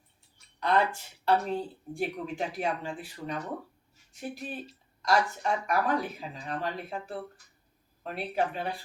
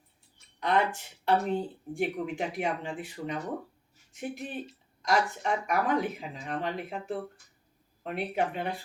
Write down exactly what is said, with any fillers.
আজ আমি যে কবিতাটি আপনাদের শোনাবো সেটি আজ আর আমার লেখা নয়, আমার লেখা তো অনেক আপনারা